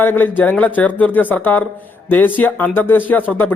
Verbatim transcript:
ജനങ്ങളെ ചേർത്ത് നിർത്തിയ സർക്കാർ ദേശീയ അന്തർദേശീയ ശ്രദ്ധ